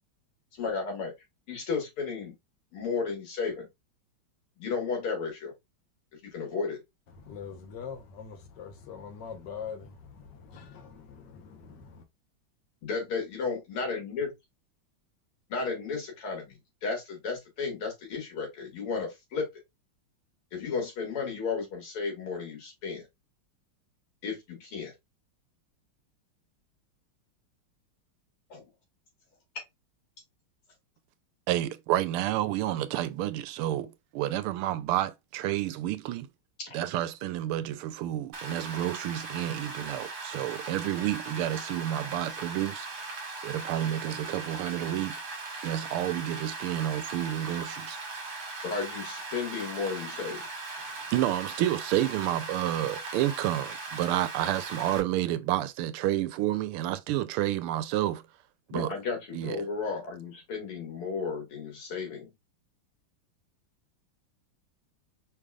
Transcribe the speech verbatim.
Somebody got how much? He's still spending more than he's saving. You don't want that ratio if you can avoid it. Let's go. I'm gonna start selling my body. That that you don't not in this not in this economy. That's the that's the thing. That's the issue right there. You want to flip it. If you're gonna spend money, you always want to save more than you spend, if you can. Hey, right now we on a tight budget, so whatever my bot trades weekly, that's our spending budget for food, and that's groceries and eating out. So every week we gotta see what my bot produce. It'll probably make us a couple hundred a week. And that's all we get to spend on food and groceries. But are you spending more than you save? You know, I'm still saving my uh income, but I, I have some automated bots that trade for me, and I still trade myself. No, I But got you. But yeah, overall, are you spending more than you're saving?